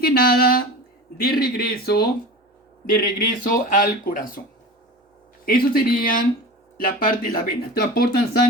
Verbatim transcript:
que nada de regreso, de regreso al corazón. Eso serían la parte de las venas. Transportan sangre.